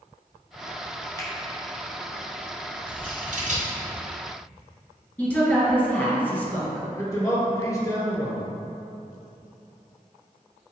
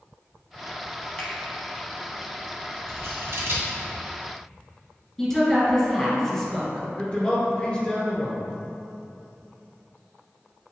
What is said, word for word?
He took off his hat as he spoke. Picked him up, paced down the road.